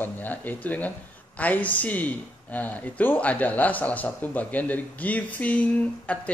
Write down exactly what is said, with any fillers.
yaitu dengan I C. Nah, itu adalah salah satu bagian dari giving attention.